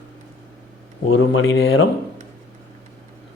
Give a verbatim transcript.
ஒரு மணி நேரம்